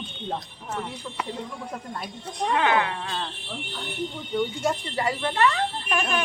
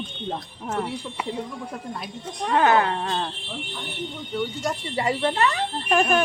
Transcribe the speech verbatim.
সব ছেলেগুলো বসে আছে নাইটিতে, ওইদিকে আজকে যাইবে না।